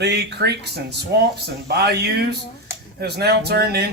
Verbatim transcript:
The creeks and swamps and bayous has now turned into